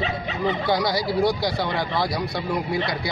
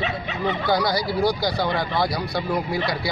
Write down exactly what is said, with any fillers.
हम लोग कहना है कि विरोध कैसा हो रहा है, तो आज हम सब लोग मिल करके